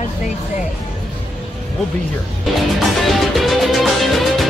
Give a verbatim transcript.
As they say. We'll be here.